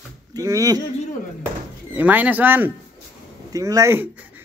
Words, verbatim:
तिमी minus one तिमीलाई